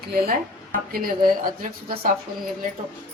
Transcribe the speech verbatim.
केलेला आहे. साफ केलेलं आहे. अद्रक सुद्धा साफ करून घेतलं आहे.